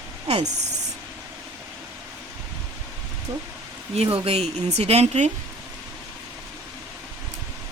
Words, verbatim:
S. तो ये हो गई इंसिडेंट रे।